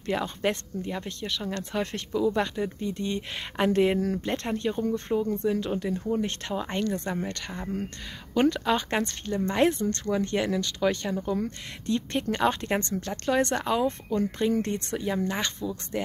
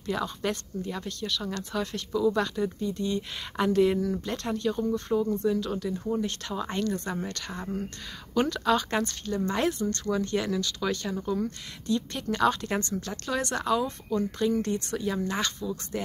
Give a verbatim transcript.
Ja, auch Wespen, die habe ich hier schon ganz häufig beobachtet, wie die an den Blättern hier rumgeflogen sind und den Honigtau eingesammelt haben. Und auch ganz viele Meisen touren hier in den Sträuchern rum. Die picken auch die ganzen Blattläuse auf und bringen die zu ihrem Nachwuchs, der